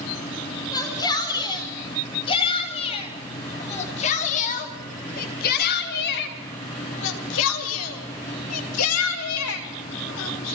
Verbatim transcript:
(no speech)